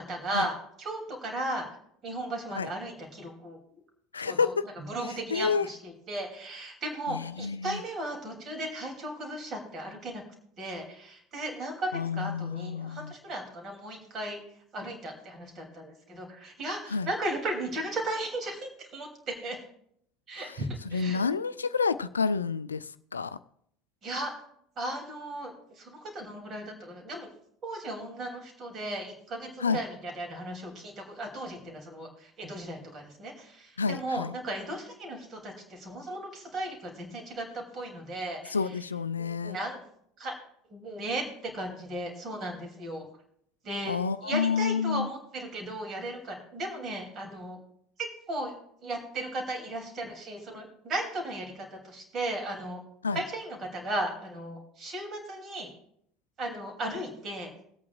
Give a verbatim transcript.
方が京都から日本橋まではい。歩いた記録を、ちょうどなんかブログ的にアップしていて、でもいっかいめは途中で体調崩しちゃって歩けなくって、で、何ヶあ月か後に、半年くらい後かな、もう一回歩いたって話だったんですけど、いや、あ、はい。なんかやっぱりめちゃめちゃ大変じゃんって思って。それ何日ぐらいかかるんですか？いや、あの、その方どのぐらいだったかな。でも、当時は女の人でいっかげつぐはい。らいみたいな話を聞いたこと、あ、当時っていうのはその江戸時代とかですね。はい。はでも、い。なんか江戸時代の人たちってそもそもの基礎体力が全然違ったっぽいので、そうでしょうね。なんか、ねって感じで、そうなんですよ。で、あやりたいとは思ってるけど、やれるか。でもね、あの、結構やってる方いらっしゃるし、そのライトのやり方として、あの、あ、はい。会社員の方が、あの、週末に、あの、歩いて、